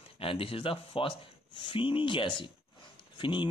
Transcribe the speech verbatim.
and this is the phosphinic acid. Phenic